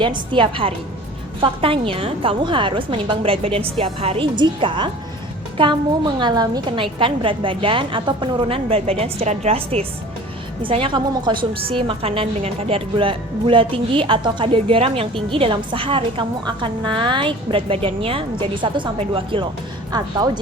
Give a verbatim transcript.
dan setiap hari. Faktanya, kamu harus menimbang berat badan setiap hari jika kamu mengalami kenaikan berat badan atau penurunan berat badan secara drastis. Misalnya kamu mengkonsumsi makanan dengan kadar gula, gula tinggi atau kadar garam yang tinggi, dalam sehari kamu akan naik berat badannya menjadi satu sampai dua kilo. Atau